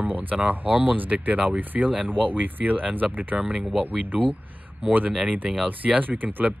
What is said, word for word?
hormones, and our hormones dictate how we feel, and what we feel ends up determining what we do more than anything else. Yes, we can flip